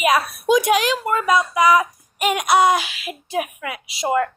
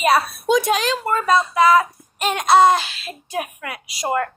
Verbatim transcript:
Yeah, we'll tell you more about that in a different short.